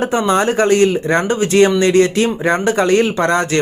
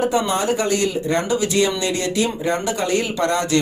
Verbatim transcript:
അടുത്ത നാല് കളിയിൽ രണ്ട് വിജയം നേടിയ ടീം രണ്ട് കളിയിൽ പരാജയം.